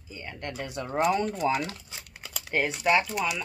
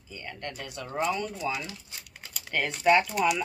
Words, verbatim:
Okay, and then there's a round one. There's that one